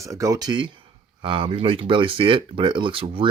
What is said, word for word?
a goatee, um, even though you can barely see it, but it, it looks really